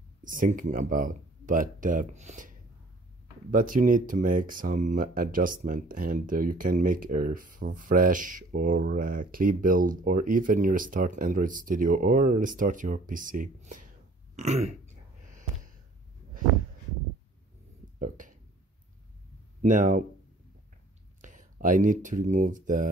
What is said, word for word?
thinking about, but uh, but you need to make some adjustment, and uh, you can make a refresh or uh, clean build, or even you restart Android Studio or restart your P C. Okay, now I need to remove the